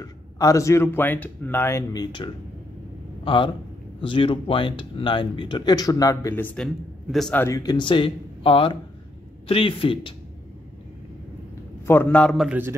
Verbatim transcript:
or zero point nine meter or zero point nine meter. It should not be less than this, or you can say or three feet for normal residential